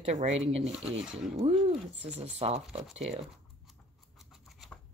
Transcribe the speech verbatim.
The Writing and the Aging. Woo, this is a soft book too.